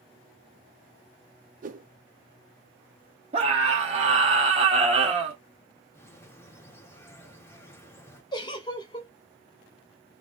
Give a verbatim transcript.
(no speech)